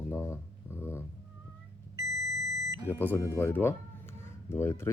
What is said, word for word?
на е, діапазоні два і два, два і три.